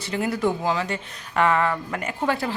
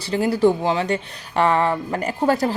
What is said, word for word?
ছিল, কিন্তু তবু আমাদের মানে খুব একটা